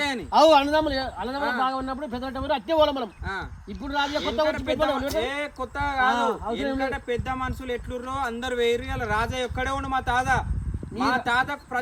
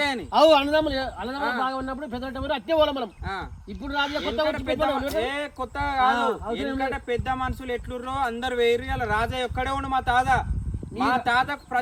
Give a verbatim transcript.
అవు అన్నదమ్ములు అన్నదమ్ములు బాగా ఉన్నప్పుడు పెద్ద అట్టే పోవాలి మనం. ఇప్పుడు కొత్త పెద్ద మనుషులు ఎట్లుర్రో అందరు వేరు. రాజా ఒక్కడే ఉండు మా తాత. మా తాత